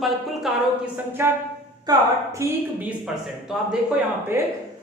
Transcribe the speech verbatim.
कुल कारों की संख्या का ठीक बीस परसेंट। तो आप देखो यहाँ पे